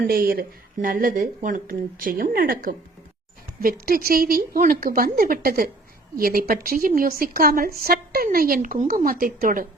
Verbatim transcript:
கொண்டே இரு, நல்லது உனக்கு நிச்சயம் நடக்கும். வெற்றி செய்தி உனக்கு வந்து விட்டது. எதை பற்றியும் யோசிக்காமல் சட்டென்ன என் குங்குமத்தை தொடு.